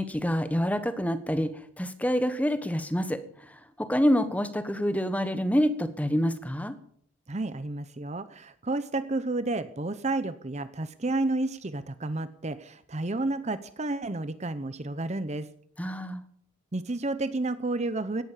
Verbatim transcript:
気が柔らかくなったり、助け合いが増える気がします。他にもこうした工夫で生まれるメリットってありますか？はい、ありますよ。こうした工夫で防災力や助け合いの意識が高まって、多様な価値観への理解も広がるんです。ああ、日常的な交流が増え